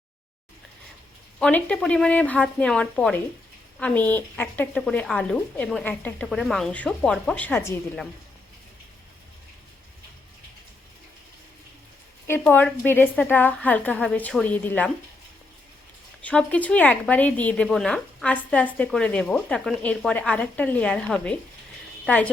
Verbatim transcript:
অনেকটা পরিমাণে ভাত নেওয়ার পরে আমি একটা একটা করে আলু এবং একটা একটা করে মাংস পরপর সাজিয়ে দিলাম। এরপর বেরেস্তাটা হালকাভাবে ছড়িয়ে দিলাম। সব কিছুই একবারেই দিয়ে দেব না, আস্তে আস্তে করে দেব, তখন এরপরে আরেকটা লেয়ার হবে, তাই